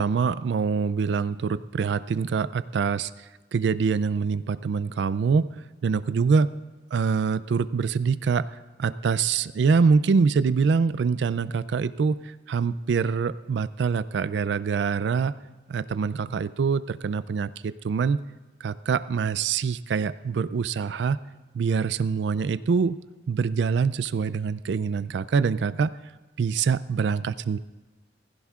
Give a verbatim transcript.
Pertama mau bilang turut prihatin Kak atas kejadian yang menimpa teman kamu dan aku juga, eee, turut bersedih Kak atas ya mungkin bisa dibilang rencana Kakak itu hampir batal ya Kak gara-gara, eee, teman Kakak itu terkena penyakit. Cuman Kakak masih kayak berusaha biar semuanya itu berjalan sesuai dengan keinginan Kakak dan Kakak bisa berangkat